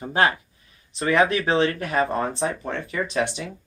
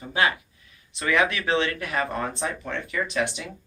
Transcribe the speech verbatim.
them back. So we have the ability to have on-site point-of-care testing